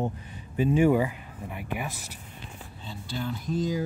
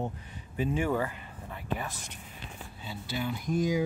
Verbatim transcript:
bit newer than I guessed. And down here